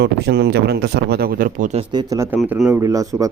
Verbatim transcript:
Notification तुमच्यापर्यंत सर्वात अगोदर पोहोचते. चला तर मित्रांनो व्हिडिओला सुरुवात